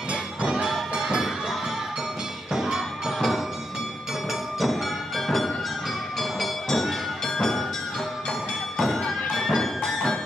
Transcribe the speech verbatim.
(no speech)